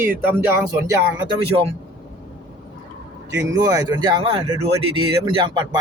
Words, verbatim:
ตำยางสวนยางนะท่านผู้ชมจริงด้วยสวนยางว่าจะดูดีๆแล้วมันยางปัด